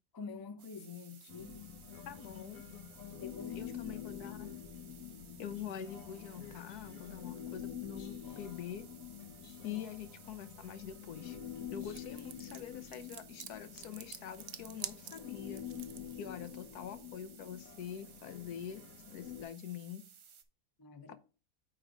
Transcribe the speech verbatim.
comer uma coisinha aqui. Tá bom. Depois a Eu gente também vou dar. Eu vou ali, vou jantar, vou dar uma coisa pro meu bebê e a gente conversa mais depois. Eu gostei muito de saber dessa his- história do seu mestrado que eu não sabia. E olha, total apoio pra você fazer, se precisar de mim. tá?